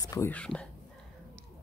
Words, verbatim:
Spójrzmy.